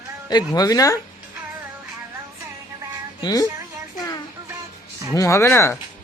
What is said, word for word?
এই ঘুমাবি না? হুম, ঘুম হবে না?